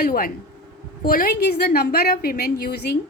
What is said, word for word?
one. Following is the number of women using